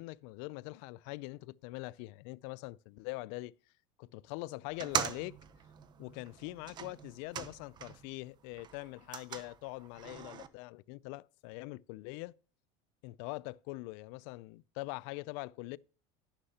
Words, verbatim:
منك من غير ما تلحق الحاجه اللي انت كنت تعملها فيها. يعني انت مثلا في ابتدائي واعدادي كنت بتخلص الحاجه اللي عليك وكان في معاك وقت زياده مثلا ترفيه، اه تعمل حاجه، تقعد مع العيله ولا بتاع. لكن انت لا، في ايام الكليه انت وقتك كله يعني مثلا تبع حاجه تبع الكليه